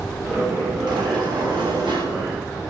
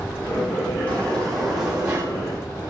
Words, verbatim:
(no speech)